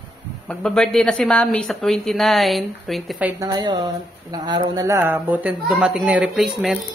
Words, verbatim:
Magba-birthday na si Mami sa twenty-nine, twenty-five na ngayon. Ilang araw na lang. Buti dumating na yung replacement.